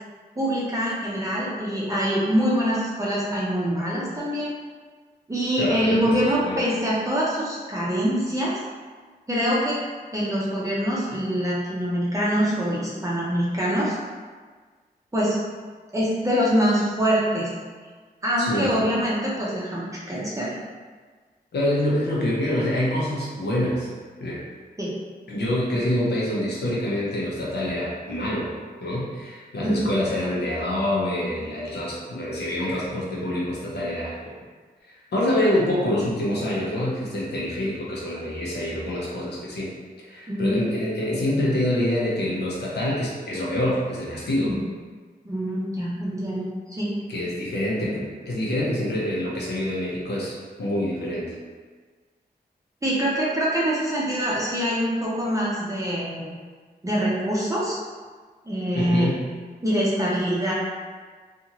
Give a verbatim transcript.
pública en general y hay muy buenas escuelas, hay muy malas también. Y el gobierno, pese a todas sus carencias, creo que en los gobiernos latinoamericanos o hispanoamericanos, pues es de los más fuertes, aunque Sí. obviamente pues deja mucho que desear. Claro, es lo es lo que yo creo, o sea, hay cosas buenas, ¿no? Sí. Yo crecí en un país donde históricamente lo estatal era malo, ¿no? Las Ujú. escuelas eran de adobe, la- el trans- bueno, si había un transporte público estatal era... Ahora se ven un poco en los últimos años, ¿no? Existe el teleférico, que es una belleza, y algunas cosas que sí. Pero Ujú. en- en- en- siempre he tenido la idea de que lo estatal es, es lo peor, es el castigo, Ujú. Mm, ya, entiendo. Sí. que es diferente, es diferente, siempre eh, lo que he sabido de México es muy diferente. Sí, creo que creo que en ese sentido sí hay un poco más de de recursos, eh, Ujú. y de estabilidad.